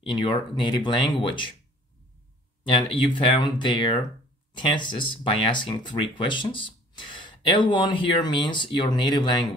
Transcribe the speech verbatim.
in your native language. And you found their tenses by asking three questions. L one here means your native language.